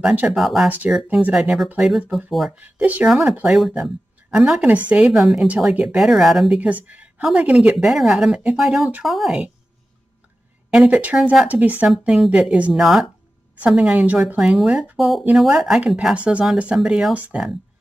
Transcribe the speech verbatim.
bunch I bought last year, things that I'd never played with before. This year I'm going to play with them. I'm not going to save them until I get better at them, because how am I going to get better at them if I don't try? And if it turns out to be something that is not something I enjoy playing with, well, you know what? I can pass those on to somebody else then.